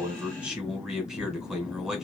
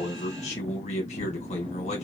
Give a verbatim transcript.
She will reappear to claim her leg.